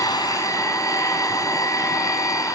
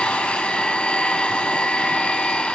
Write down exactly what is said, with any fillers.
(no speech)